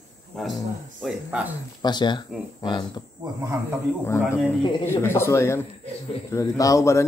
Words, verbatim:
Pas. Woi, pas. Pas ya. Mantap. Wah, mantap ini ukurannya ini. Sudah sesuai kan? Sudah ditahu badannya.